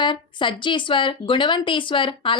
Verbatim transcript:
సజ్జీశ్వర్, గుణవంతీశ్వర్